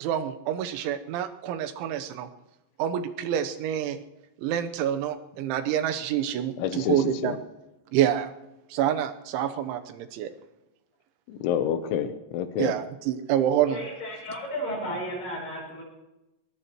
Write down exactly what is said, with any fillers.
so almost share na corners corners no almost the pillars ne lintel no na de na hyehyem to hold it down. Yeah, sana sa format net here. No, okay, okay. Yeah, the e wo ho no